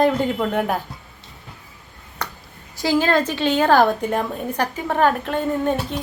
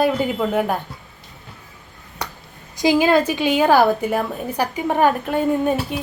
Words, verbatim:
ഇവിടെ ഇരിപ്പുണ്ട് കണ്ട. പക്ഷെ ഇങ്ങനെ വെച്ച് ക്ലിയർ ആവത്തില്ല. ഇനി സത്യം പറഞ്ഞാൽ അടുക്കളയിൽ നിന്ന് എനിക്ക്